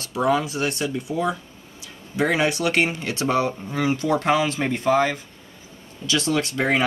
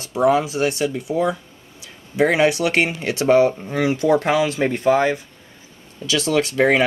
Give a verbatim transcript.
bronze, as I said before. Very nice looking. It's about mm, four pounds, maybe five. It just looks very nice.